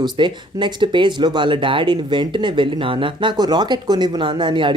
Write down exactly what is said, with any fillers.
చూస్తే నెక్స్ట్ పేజ్లో వాళ్ళ డాడీని వెంటనే వెళ్ళి నాన్న నాకు రాకెట్ కొనివ్వు నాన్న అని